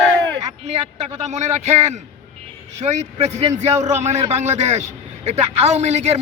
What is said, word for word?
আপনি একটা কথা মনে রাখেন, শহীদ প্রেসিডেন্ট জিয়াউর রহমানের বাংলাদেশ এটা আওয়ামী লীগের